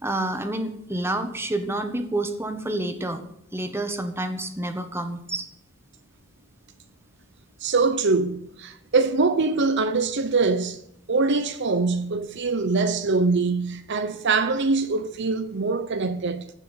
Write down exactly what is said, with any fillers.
Uh, I mean, love should not be postponed for later. Later sometimes never comes. So true. If more people understood this, old age homes would feel less lonely and families would feel more connected.